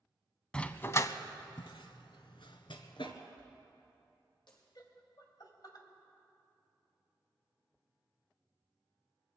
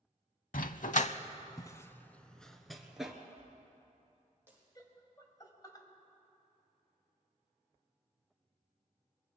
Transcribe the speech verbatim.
(no speech)